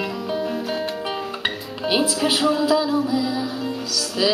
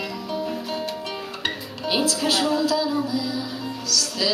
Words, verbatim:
Nic che giuntano me